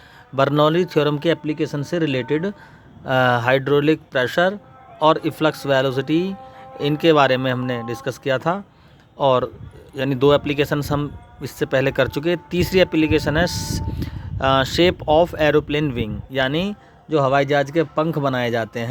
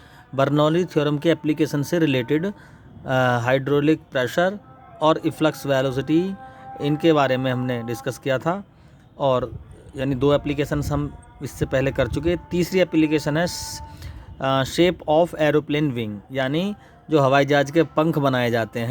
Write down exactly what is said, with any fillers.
Bernoulli theorem के application से related hydraulic pressure और इफ्लक्स वेलोसिटी, इनके बारे में हमने डिस्कस किया था। और यानी दो एप्लीकेशन हम इससे पहले कर चुके। तीसरी एप्लीकेशन है शेप ऑफ एरोप्लेन विंग, यानी जो हवाई जहाज़ के पंख बनाए जाते हैं